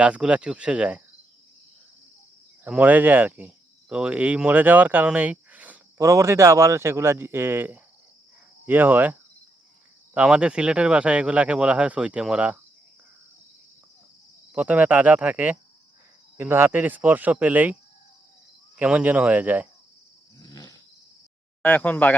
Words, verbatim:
গাছগুলা চুপসে যায়, মরে যায় আর কি। তো এই মরে যাওয়ার কারণেই পরবর্তীতে আবার সেগুলা ইয়ে হয়। তো আমাদের সিলেটের ভাষায় এগুলাকে বলা হয় সইতে মরা। প্রথমে তাজা থাকে, কিন্তু হাতের স্পর্শ পেলেই কেমন যেন হয়ে যায়। এখন বাগান